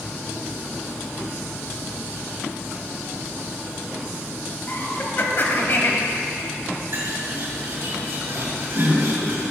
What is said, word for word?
(no speech)